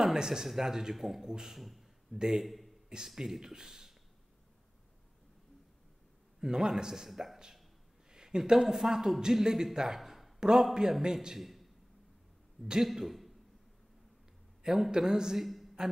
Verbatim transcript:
há necessidade de concurso de espíritos. Não há necessidade. Então, o fato de levitar propriamente dito é um transe